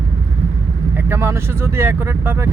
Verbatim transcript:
একটা মানুষের যদি অ্যাকুরেট ভাবে